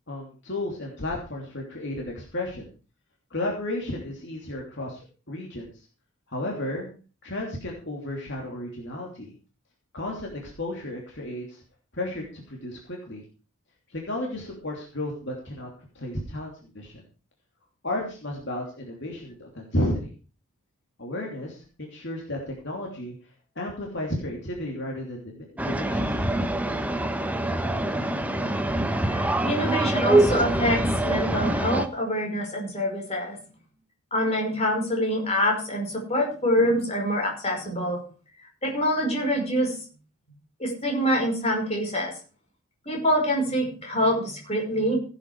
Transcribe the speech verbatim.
um, tools and platforms for creative expression. Collaboration is easier across regions. However, trends can overshadow originality. Constant exposure creates pressure to produce quickly. Technology supports growth but cannot replace talent and vision. Artists must balance innovation with authenticity. Awareness ensures that technology amplifies creativity rather than diminish it. Innovation also affects mental health awareness and services. Online counseling apps and support forums are more accessible. Technology reduces stigma in some cases. People can seek help discreetly,